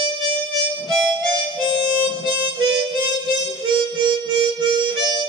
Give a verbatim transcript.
(no speech)